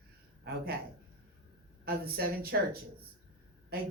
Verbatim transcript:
Okay. Of the seven churches.